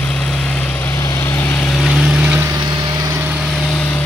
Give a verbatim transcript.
(no speech)